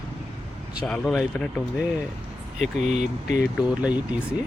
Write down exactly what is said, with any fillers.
చాలా రోజులు అయిపోయినట్టు ఉంది. ఇక ఈ ఇంటి డోర్లు అవి తీసి